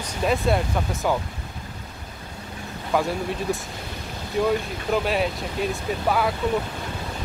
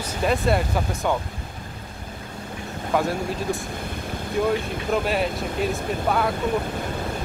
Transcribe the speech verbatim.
Se der certo, tá, pessoal? Fazendo o vídeo do que hoje promete aquele espetáculo